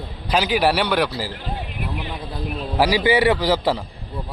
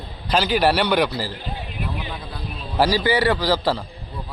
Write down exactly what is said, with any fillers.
కనికిడా number చెప్పు నీది అన్ని పేరు చెప్పు చెప్తాను.